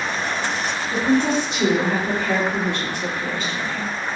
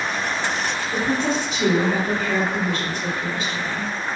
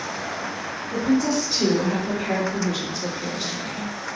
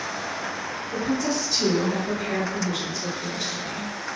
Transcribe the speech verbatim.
The princess too had prepared provisions for Pierre's journey.